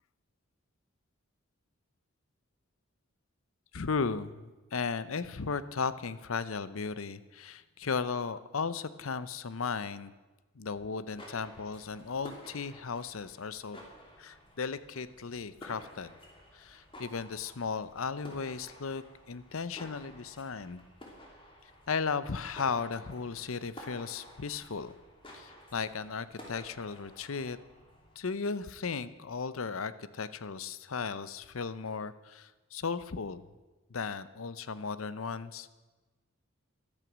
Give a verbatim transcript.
True. And if we're talking fragile beauty, Kyoto also comes to mind. The wooden temples and old tea houses are so delicately crafted. Even the small alleyways look intentionally designed. I love how the whole city feels peaceful, like an architectural retreat. Do you think older architectural styles feel more soulful than ultra modern ones?